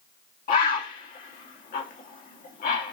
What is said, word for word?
(no speech)